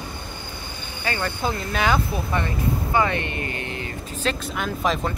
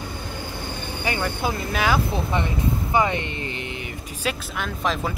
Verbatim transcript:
Anyway, pulling in now, four five eight five two six and five one